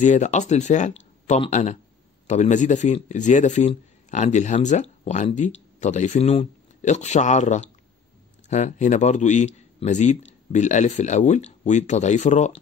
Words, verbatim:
زيادة أصل الفعل طمأنة. طب المزيدة فين؟ الزيادة فين؟ عندي الهمزة وعندي تضعيف النون. اقشعر، ها هنا برضو إيه؟ مزيد بالألف في الأول وتضعيف الراء.